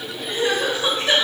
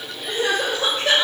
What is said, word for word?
(no speech)